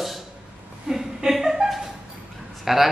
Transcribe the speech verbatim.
Sekarang